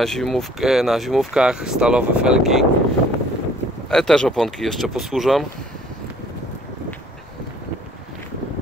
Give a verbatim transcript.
Na, zimów, na zimówkach stalowe felgi, ale też oponki jeszcze posłużą.